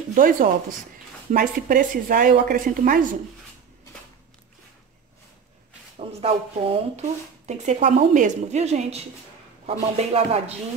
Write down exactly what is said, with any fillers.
dois ovos, mas se precisar eu acrescento mais um. Vamos dar o ponto, tem que ser com a mão mesmo, viu, gente? Com a mão bem lavadinha.